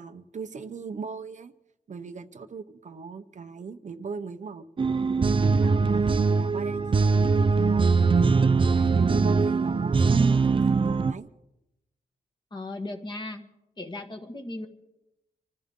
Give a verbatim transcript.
Tôi sẽ đi bơi ấy, bởi vì gần chỗ tôi cũng có cái bể bơi mới mở. Qua đây thì bơi nó thoải mái. Ờ, được nha. Kể ra tôi cũng thích đi